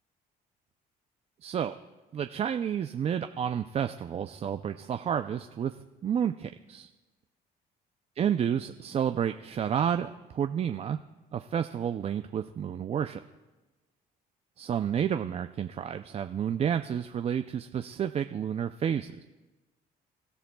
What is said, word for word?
So, the Chinese Mid Autumn Festival celebrates the harvest with mooncakes. Hindus celebrate Sharad Purnima, a festival linked with moon worship. Some Native American tribes have moon dances related to specific lunar phases.